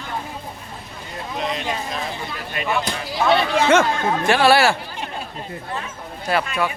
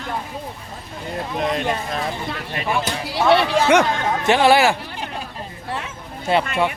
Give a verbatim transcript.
เสียงอะไรล่ะแทบช็อก